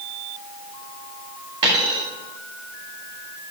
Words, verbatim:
(no speech)